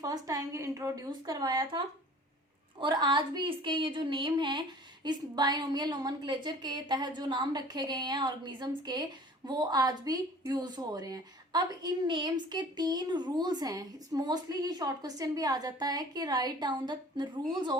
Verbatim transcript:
First time ये introduce करवाया था और आज भी इसके ये जो नेम है इस बाइनोमियल नोमेनक्लेचर के तहत जो नाम रखे गए हैं ऑर्गेनिजम्स के वो आज भी यूज हो रहे हैं। अब इन नेम्स के तीन रूल्स हैं, मोस्टली ये शॉर्ट क्वेश्चन भी आ जाता है कि write down the rules of